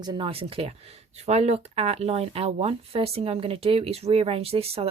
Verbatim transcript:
are nice and clear. So if I look at line L one, first thing I'm going to do is rearrange this so that